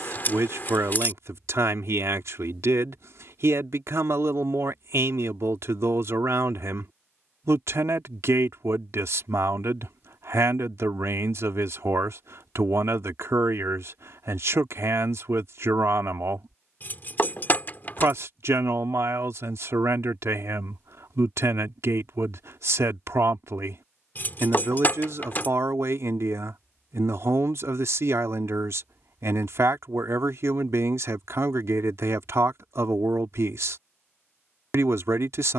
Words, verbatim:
which for a length of time he actually did, he had become a little more amiable to those around him. Lieutenant Gatewood dismounted, handed the reins of his horse to one of the couriers, and shook hands with Geronimo, pressed General Miles, and surrendered to him. Lieutenant Gatewood said promptly. In the villages of faraway India, in the homes of the Sea Islanders, and in fact wherever human beings have congregated, they have talked of a world peace. He was ready to sign.